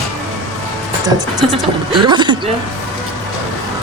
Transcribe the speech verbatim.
Dur dur dur.